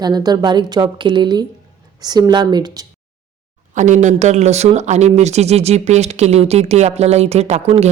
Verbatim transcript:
त्यानंतर बारीक चॉप केलेली शिमला मिर्च आणि नंतर लसूण आणि मिरचीची जी पेस्ट केली होती ती आपल्याला इथे टाकून घ्या